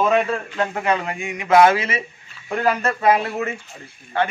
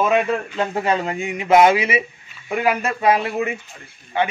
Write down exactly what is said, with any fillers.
ഓവറായിട്ട് ലെങ്ത് കാണുന്നത്. ഇനി ഭാവിയിൽ ഒരു രണ്ട് പാനലും കൂടി